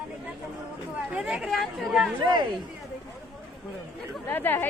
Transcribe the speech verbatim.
ये देख रहे हैं दादा है।